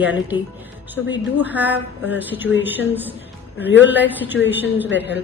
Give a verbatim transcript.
reality. So we do have uh, situations, real life situations where help